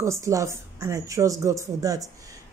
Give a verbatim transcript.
God's love, and I trust God for that.